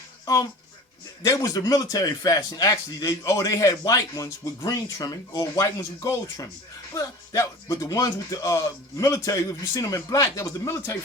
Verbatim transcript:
Um, they was the military fashion. Actually, they oh they had white ones with green trimming or white ones with gold trimming. But that but the ones with the uh, military, if you seen them in black, that was the military